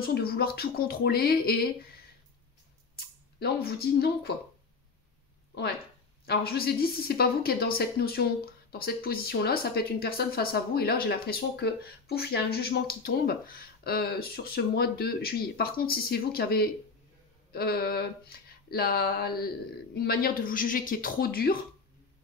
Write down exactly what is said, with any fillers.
de vouloir tout contrôler et là on vous dit non quoi. Ouais. Alors je vous ai dit, si c'est pas vous qui êtes dans cette notion, dans cette position là, ça peut être une personne face à vous et là j'ai l'impression que pouf, il y a un jugement qui tombe euh, sur ce mois de juillet. Par contre si c'est vous qui avez euh, la, une manière de vous juger qui est trop dure,